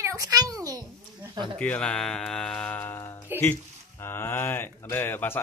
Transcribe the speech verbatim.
đậu xanh. Còn kia là thịt. Đấy, đây bà xã